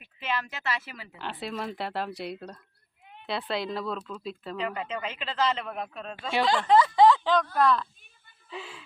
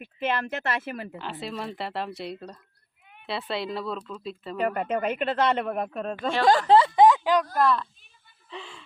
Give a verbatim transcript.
पिकते आमच्यात असे म्हणतात असे म्हणतात आमच्या इकडं. त्या साईडनं भरपूर पिकतं. तेव्हा तेव्हा इकडे झालं बघा खरंच.